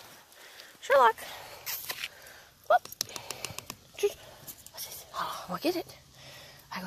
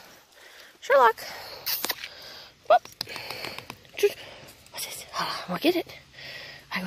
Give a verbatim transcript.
Sherlock. Whoop. What's this? Oh, I'll get it.